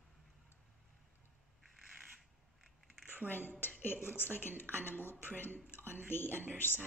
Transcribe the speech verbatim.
print. It looks like an animal print on the underside.